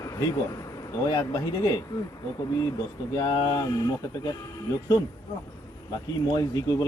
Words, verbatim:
হেৰি কৰ তই আগবাঢ়ি দেগে তই কবি দহ টকীয়া নিমখ এপেকেট দিয়কচোন বাকী মই যি কৰিব